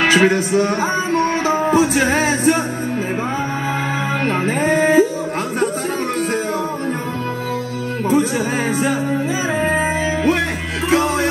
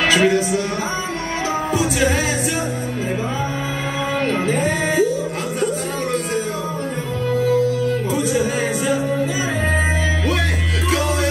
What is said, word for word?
준비됐어? Put your hands up. 내 방 안에 항상 따라 불러주세요. Put your hands up.